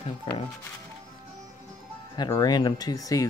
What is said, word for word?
Okay. Had a random two C's.